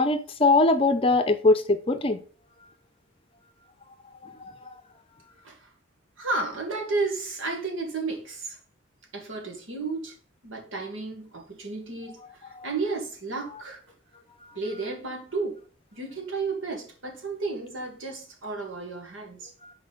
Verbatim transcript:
Or it's all about the efforts they put in. Huh, that is, I think it's a mix. Effort is huge, but timing, opportunities, and yes, luck play their part too. You can try your best, but some things are just out of your hands.